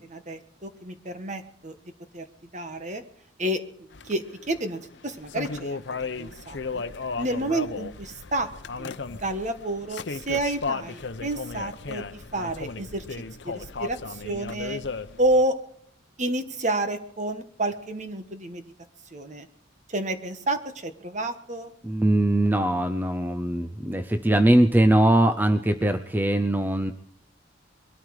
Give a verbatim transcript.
appena detto, che mi permetto di poterti dare e chie ti chiedo innanzitutto se Some magari ci people hai will probably treat it pensato. like, oh, I'm Nel a momento in rebel. cui stacchi I'm gonna come dal lavoro, skate se this hai spot mai because they told me I pensato can't. di And they fare told me they esercizi di call the cops on me. You know, there is respirazione a o iniziare con qualche minuto di meditazione? Ci hai mai pensato? Ci hai provato? Mhmm, no, non effettivamente no, anche perché non